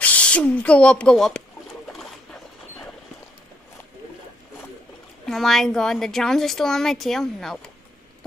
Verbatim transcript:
Go up, go up. Oh my god, the Johns are still on my tail? Nope.